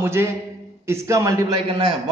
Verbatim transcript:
मुझे इसका मल्टीप्लाई करना है